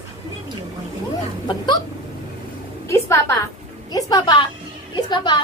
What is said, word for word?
Bentut. Kiss papa. Kiss papa. Kiss papa.